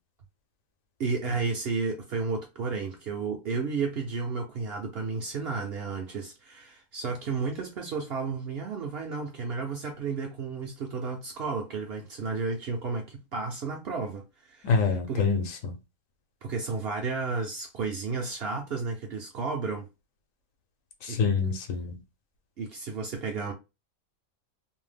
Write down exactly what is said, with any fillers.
E é, esse foi um outro porém, porque eu, eu ia pedir o meu cunhado pra me ensinar, né, antes. Só que muitas pessoas falavam pra mim, ah, não vai não, porque é melhor você aprender com o instrutor da autoescola, porque ele vai te ensinar direitinho como é que passa na prova. É, Por- tem isso. Porque são várias coisinhas chatas, né, que eles cobram, e, Sim, sim. e que se você pegar